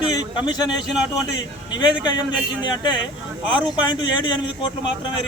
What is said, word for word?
commission వేసినటువంటి నివేదిక ఏం తెలిసింది అంటే ఆరు పాయింట్ ఏడు ఎనిమిది కోట్లు మాత్రమే